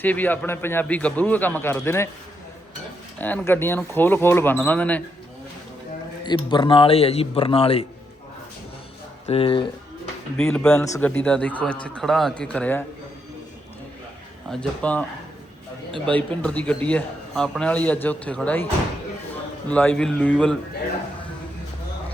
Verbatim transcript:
ਇੱਥੇ ਵੀ ਆਪਣੇ ਪੰਜਾਬੀ ਗੱਭਰੂ ਕੰਮ ਕਰਦੇ ਨੇ, ਐਨ ਗੱਡੀਆਂ ਨੂੰ ਖੋਲ ਖੋਲ ਬੰਨ ਦਿੰਦੇ ਨੇ। ਇਹ ਬਰਨਾਲੇ ਹੈ ਜੀ, ਬਰਨਾਲੇ। ਤੇ ਵੀਲ ਬੈਲੈਂਸ ਗੱਡੀ ਦਾ ਦੇਖੋ ਇੱਥੇ ਖੜਾ ਕੇ ਕਰਿਆ। ਅੱਜ ਆਪਾਂ ਇਹ ਬਾਈ ਭਿੰਡਰ ਦੀ ਗੱਡੀ ਹੈ ਆਪਣੇ ਵਾਲੀ, ਅੱਜ ਉੱਥੇ ਖੜਾ ਹੀ ਲਾਈਵ ਲੂਈਵਲ